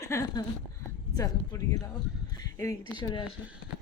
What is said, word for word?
চলো পড়িয়ে দাও, এদিকে সরে আসো।